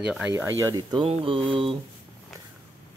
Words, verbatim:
Ayo, ayo, ayo ditunggu.